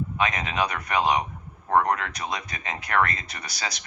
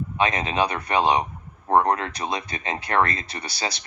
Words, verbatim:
I and another fellow were ordered to lift it and carry it to the cesspit.